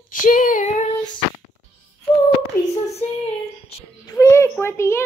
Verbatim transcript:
Cheers! Four pieces in. Quick, we're at the end.